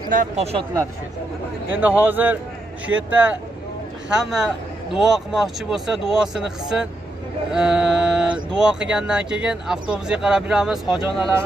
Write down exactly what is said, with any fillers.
tosh otiladi shu. Endi hozir shu yerda hamma duo qilmoqchi bo'lsa, duosini qilsin. Duo qilgandan keyin avtobusga qarab yuramiz, hojonalar